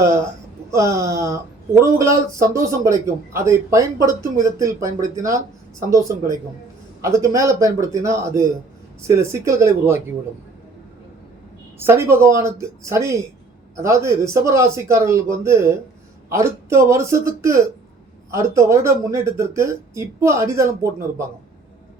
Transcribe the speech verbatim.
உறவுகளால் சந்தோஷம் கிடைக்கும். அதை பயன்படுத்தும் விதத்தில் பயன்படுத்தினால் சந்தோஷம் கிடைக்கும். அதுக்கு மேலே பயன்படுத்தினால் அது சில சிக்கல்களை உருவாக்கிவிடும். சனி பகவானுக்கு சனி அதாவது ரிஷபராசிக்காரர்களுக்கு வந்து அடுத்த வருஷத்துக்கு அடுத்த வருட முன்னேற்றத்திற்கு இப்போ அடித்தளம் போட்டுன்னு இருப்பாங்க.